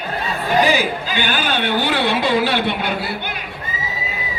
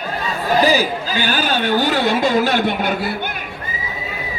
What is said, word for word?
யாரா அவன் ஊரு ரொம்ப ஒன்னா இருப்பான் பாருக்கு.